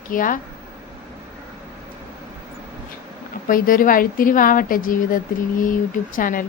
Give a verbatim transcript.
അപ്പോൾ ഇതൊരു വഴിത്തിരിവാവട്ടെ ജീവിതത്തിൽ ഈ യൂട്യൂബ് ചാനൽ.